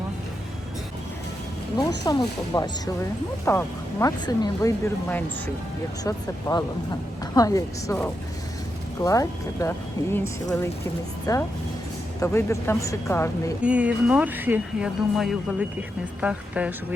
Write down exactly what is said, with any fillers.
Ну, що ми побачили? Ну так, максимум вибір менший, якщо це Паланга. А якщо Клайпеда і інші великі місця, то вибір там шикарний. І в Норфі, я думаю, в великих містах теж вибір.